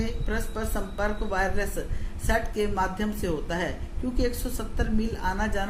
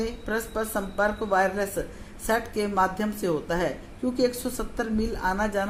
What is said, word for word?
परस्पर संपर्क wireless set के माध्यम से होता है, क्योंकि एक सौ सत्तर मील आना जाना